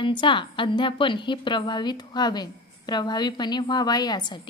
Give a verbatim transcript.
त्यांचा अध्यापन हे प्रभावित व्हावे प्रभावीपणे व्हावा यासाठी